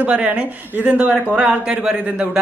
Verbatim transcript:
പറയാണ്. ഇതെന്താ പറയാ, കുറെ ആൾക്കാർ പറയും ഇതെന്താ